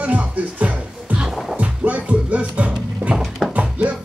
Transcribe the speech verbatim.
One hop this time. Right foot, let's start. Left